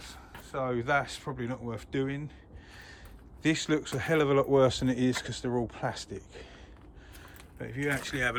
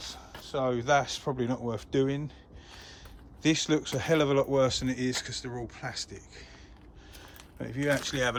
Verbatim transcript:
so that's probably not worth doing. This looks a hell of a lot worse than it is because they're all plastic. But if you actually have a